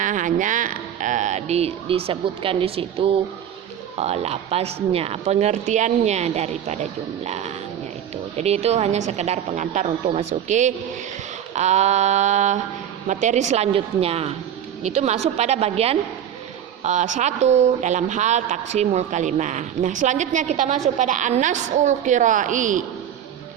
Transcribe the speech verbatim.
Hanya uh, di, disebutkan di situ uh, lapasnya, pengertiannya daripada jumlahnya itu. Jadi itu hanya sekedar pengantar untuk masuki uh, materi selanjutnya. Itu masuk pada bagian uh, satu dalam hal taksimul kalimah. Nah, selanjutnya kita masuk pada an-nas'ul qira'i.